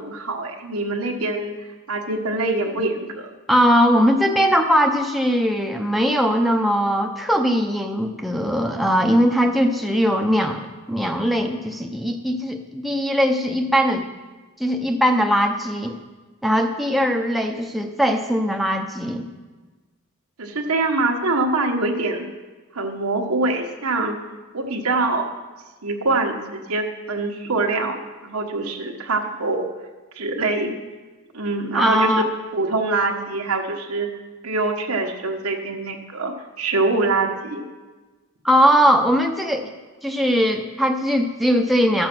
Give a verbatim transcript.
很好哎，你们那边垃圾分类严不严格？啊、我们这边的话就是没有那么特别严格，呃，因为它就只有两两类，就是一一就是第一类是一般的，就是一般的垃圾，然后第二类就是再生的垃圾。只是这样吗？这样的话有一点很模糊诶，像我比较习惯直接分塑料，然后就是 cardboard 纸类，嗯，然后就是普通垃圾，还有就是 bio trash 就这边那个食物垃圾。哦，我们这个就是它就只有这两